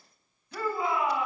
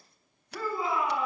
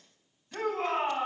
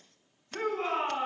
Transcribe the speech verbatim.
(no speech)